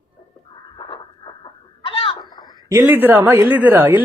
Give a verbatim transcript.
ಎಲ್ಲಿದ್ದೀರಾ ಅಮ್ಮ, ಎಲ್ಲಿದ್ದೀರಾ?